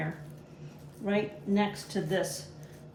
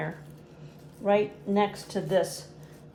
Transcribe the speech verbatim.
right next to this